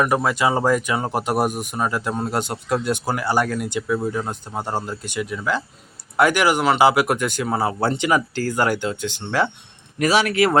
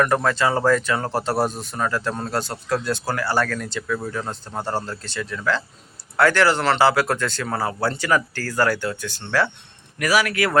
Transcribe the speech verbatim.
అంటూ my channel by channel కొత్తగా చూస్తున్నట్టయితే ముందుగా సబ్స్క్రైబ్ చేసుకొని అలాగే నేను చెప్పే వీడియో నచ్చితే మాత్రం అందరికీ షేర్ చేయండి బే. అయితే ఈరోజు మన టాపిక్ వచ్చేసి మన వంచిన టీజర్ అయితే వచ్చేసింది బే. నిజానికి